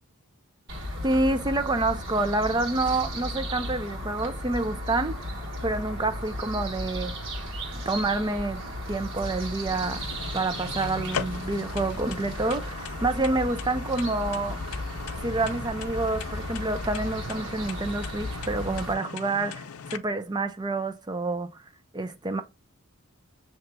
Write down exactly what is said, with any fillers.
Sí, sí lo conozco. La verdad no, no soy tanto de videojuegos, sí me gustan, pero nunca fui como de tomarme tiempo del día para pasar algún videojuego completo. Más bien me gustan como si veo a mis amigos, por ejemplo, también me gusta mucho el Nintendo Switch, pero como para jugar Super Smash Bros. O este